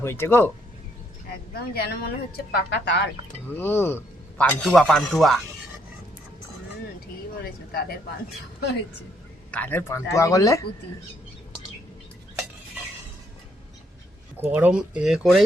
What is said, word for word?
হয়েছে গো একদম যেন মনে হচ্ছে পাকা তাল। হুম পান্তুয়া পান্তুয়া। হুম ঠিকই বলেছো, তালের পান্তুয়া হয়েছে। তালের পান্তুয়া করলে গরম এ করে